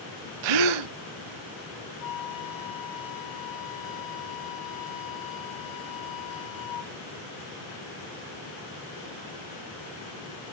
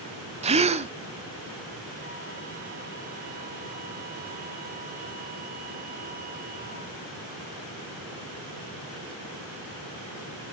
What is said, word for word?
(no speech)